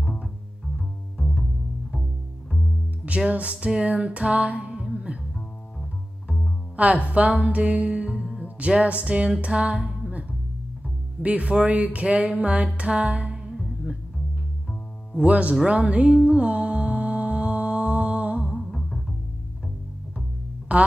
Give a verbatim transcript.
Just in time, I found you just in time. Before you came, my time was running low.